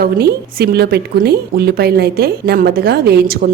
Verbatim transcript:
Stove ని SIM లో పెట్టుకుని ఉల్లిపాయలను అయితే నెమ్మదిగా వేయించుకుందాం.